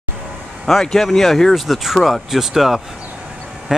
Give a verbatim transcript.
All right, Kevin, yeah, here's the truck. Just uh,